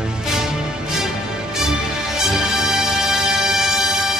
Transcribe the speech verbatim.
(no speech)